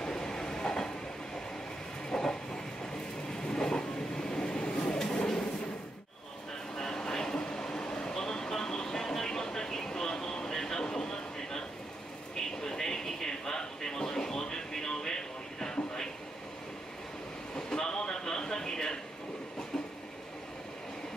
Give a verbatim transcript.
まもなく朝日です。